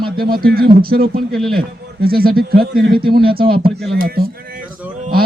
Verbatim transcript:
माध्यमातून जे वृक्षारोपण केलेले आहे त्याच्यासाठी खत निर्मिती म्हणून याचा वापर केला जातो।